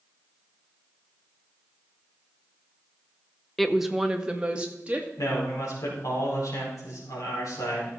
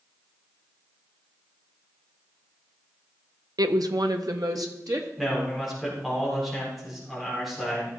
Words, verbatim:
It was one of the most diff No, we must put all the chances on our side.